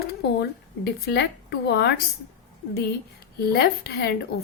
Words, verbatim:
Pole deflect towards the left hand of